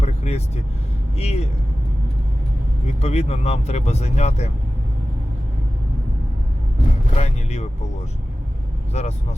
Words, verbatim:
перехресті. І відповідно нам треба зайняти крайнє ліве положення. Зараз у нас